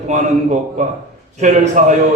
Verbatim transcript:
구하는 것과 죄를 사하여